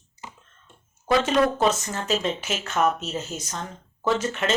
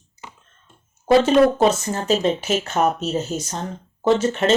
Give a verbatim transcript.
ਕੁਝ ਲੋਕ ਕੁਰਸੀਆਂ ਤੇ ਬੈਠੇ ਖਾ ਪੀ ਰਹੇ ਸਨ, ਕੁਝ ਖੜੇ